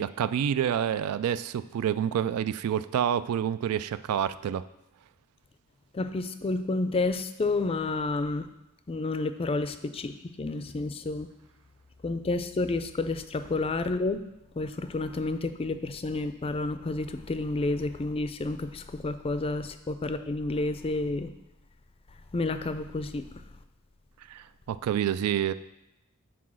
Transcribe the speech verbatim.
a capire eh, adesso oppure comunque hai difficoltà oppure comunque riesci a cavartela? Capisco il contesto, ma non le parole specifiche, nel senso il contesto riesco ad estrapolarlo, poi fortunatamente qui le persone parlano quasi tutte l'inglese, quindi se non capisco qualcosa si può parlare in inglese e me la cavo così. Ho capito, sì.